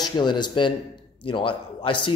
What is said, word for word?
masculine has been, you know, I, I see